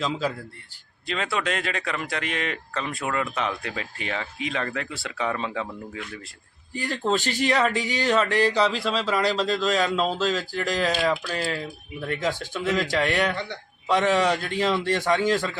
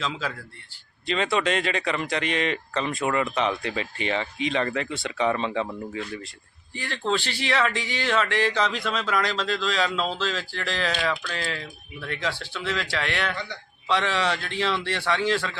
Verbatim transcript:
ਕੰਮ ਕਰ ਜਾਂਦੀ ਹੈ ਜੀ। ਜਿਵੇਂ ਤੁਹਾਡੇ ਜਿਹੜੇ ਕਰਮਚਾਰੀ ਕਲਮ ਛੋੜ ਹੜਤਾਲ 'ਤੇ ਬੈਠੇ ਆ, ਕੀ ਲੱਗਦਾ ਕਿ ਸਰਕਾਰ ਮੰਗਾਂ ਮੰਨੂਗੀ ਉਹਦੇ ਵਿਸ਼ੇ 'ਤੇ? ਜੀ ਇਹ ਤਾਂ ਕੋਸ਼ਿਸ਼ ਹੀ ਆ ਸਾਡੀ ਜੀ। ਸਾਡੇ ਕਾਫੀ ਸਮੇਂ ਪੁਰਾਣੇ ਬੰਦੇ ਦੋ ਹਜ਼ਾਰ ਨੌ ਦੇ ਵਿੱਚ ਜਿਹੜੇ ਆਪਣੇ ਨਰੇਗਾ ਸਿਸਟਮ ਦੇ ਵਿੱਚ ਆਏ ਆ, ਪਰ ਜਿਹੜੀਆਂ ਹੁੰਦੀਆਂ ਸਾਰੀਆਂ ਸਰਕਾਰ